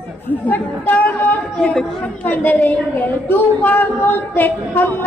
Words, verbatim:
Sector Norte हम मंडलेंगे, तू वालों से हम